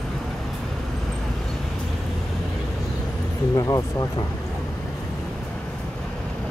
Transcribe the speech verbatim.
梅花沙场。